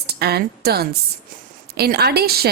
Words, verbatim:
and turns. In addition,